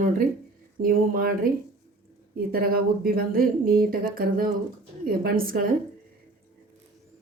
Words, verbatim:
ನೋಡ್ರಿ ನೀವು ಮಾಡಿರಿ. ಈ ಥರ ಉಬ್ಬಿ ಬಂದು ನೀಟಾಗಿ ಕರೆದ ಬನ್ಸ್ಗಳು